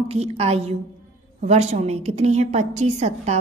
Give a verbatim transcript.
की आयु वर्षों में कितनी है? पच्चीस, सत्तावन